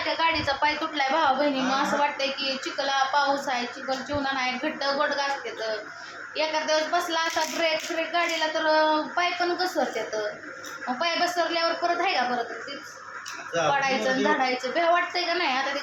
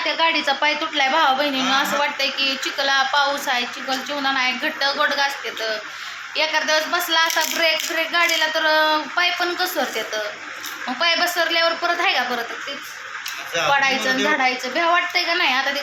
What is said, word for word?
त्या गाडीचा पाय तुटलाय भावा बहिणीनं. असं वाटतंय की चिखला पाऊस आहे, चिखल चिवना नाही, घट्ट गोडगा असते. तर एखाद दिवस बसला असा ब्रेक ब्रेक गाडीला तर पाय पण घसरतात. मग पाय बसरल्यावर परत आहे का परत तेच पडायचं झाडायचं भ्या वाटतंय का नाही. आता